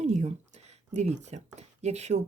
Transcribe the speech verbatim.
Дивіться, якщо